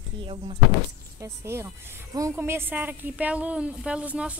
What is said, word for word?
que algumas pessoas que cresceram, vamos começar aqui pelo, pelos nossos